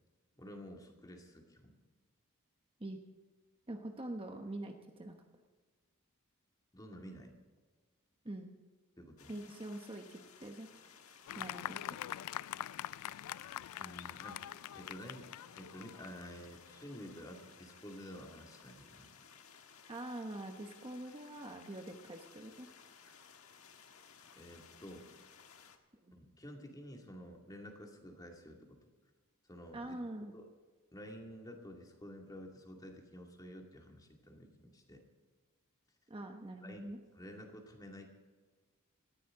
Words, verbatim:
俺も即レス基本。え、でもほとんど見ないって言ってなかった。どんどん見ない？うん。どういうこと？返信遅いって言ってたよ。うん、えっとね、えっとね、あー、そういうと、あとディスコードでは話しない。ああ、ディスコードでは秒で返してるね。えー、っと、基本的にその連絡がすぐ返すよってこと。その、ライン だとディスコードに比べて相対的に遅いよっていう話言ったのを気にして、ああ、なるほど、ね。ライン、連絡をためない。